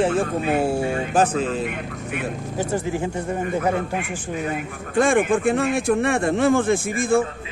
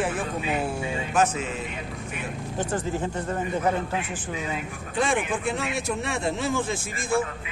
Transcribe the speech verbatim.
Yo como base, señor. Estos dirigentes deben dejar entonces su... Claro, porque no han hecho nada, no hemos recibido